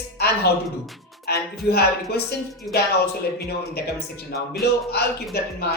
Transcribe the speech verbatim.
and how to do. And if you have any questions, you can also let me know in the comment section down below. I'll keep that in mind.